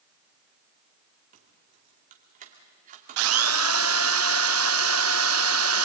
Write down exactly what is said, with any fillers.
(no speech)